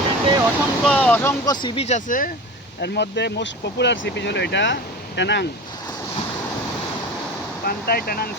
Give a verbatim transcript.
অসংখ্য অসংখ্য sea beach আছে, এর মধ্যে মোস্ট পপুলার সি বিচ হলো এটা টানাং, পান্তাই টানাং